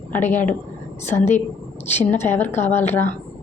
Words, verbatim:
అడిగాడు. సందీప్, చిన్న ఫేవర్ కావాలరా.